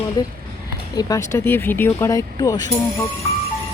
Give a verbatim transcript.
আমাদের এই পাশটা দিয়ে ভিডিও করা একটু অসম্ভব।